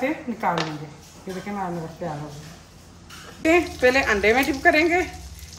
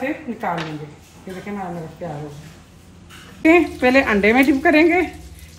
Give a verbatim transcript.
से निकाल लेंगे। ये देखिए हमारा अंडा तैयार हो गया। पहले अंडे में डिप करेंगे